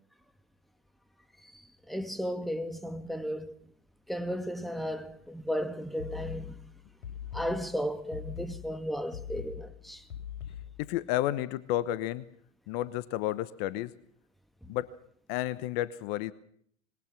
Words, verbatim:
It's okay. Some conver- conversation are worth the time. I softened. This one was very much. If you ever need to talk again, not just about the studies, but anything that's worries